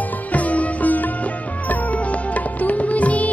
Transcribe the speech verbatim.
(no speech)